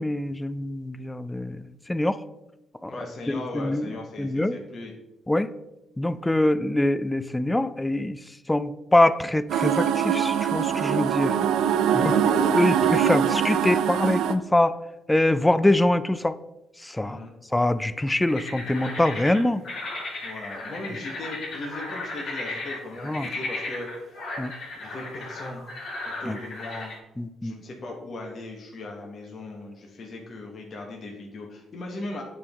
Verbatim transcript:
mais j'aime dire les seniors. Ah, Ouais, C'est senior, c'est ouais, mieux. senior, c'est c'est c'est c'est mieux. plus. Oui. Donc, euh, les, les seniors, et ils sont pas très, très actifs, si tu vois ce que je veux dire. Donc, eux, ils préfèrent discuter, parler comme ça, euh, voir des gens et tout ça. Ça, Mhm. ça a dû toucher la santé mentale réellement. Voilà. Moi, oui, j'étais, j'étais- comme je t'ai dit là, j'étais vraiment Voilà. dégoûté parce que Ouais, j'avais personne autour ouais. de moi. Mm, Je mm. ne sais pas où aller. Je suis à la maison. Je faisais que regarder des vidéos. Imagine même